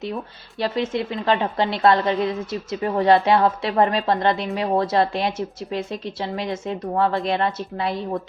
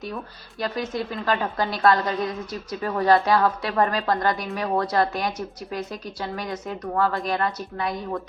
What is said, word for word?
हूँ, या फिर सिर्फ इनका ढक्कन निकाल करके जैसे चिपचिपे हो जाते हैं, हफ्ते भर में पंद्रह दिन में हो जाते हैं चिपचिपे से, किचन में जैसे धुआं वगैरह चिकनाई होती